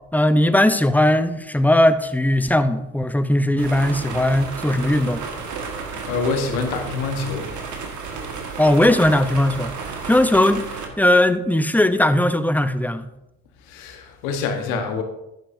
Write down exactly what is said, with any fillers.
呃，你一般喜欢什么体育项目，或者说平时一般喜欢做什么运动？呃，我喜欢打乒乓球。哦，我也喜欢打乒乓球。乒乓球，呃，你是你打乒乓球多长时间了？我想一下，我